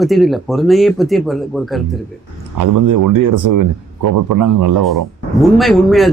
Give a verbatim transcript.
பற்றியும் இல்லை, பொருளையை பற்றி ஒரு கருத்து இருக்குது. அது வந்து ஒன்றிய அரசு கோஆப்ரேட் பண்ணாங்க நல்லா வரும். உண்மை உண்மையாக